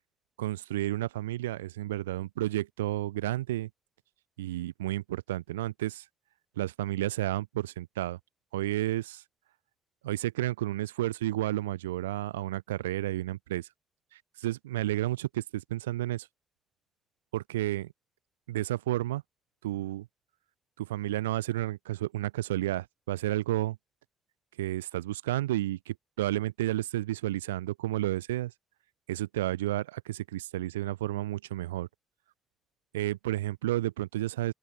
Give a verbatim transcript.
Construir una familia es en verdad un proyecto grande y muy importante, ¿no? Antes las familias se daban por sentado. Hoy es, hoy se crean con un esfuerzo igual o mayor a, a una carrera y una empresa. Entonces, me alegra mucho que estés pensando en eso, porque de esa forma tu, tu familia no va a ser una, casu- una casualidad, va a ser algo que estás buscando y que probablemente ya lo estés visualizando como lo deseas. Eso te va a ayudar a que se cristalice de una forma mucho mejor. Eh, por ejemplo, de pronto ya sabes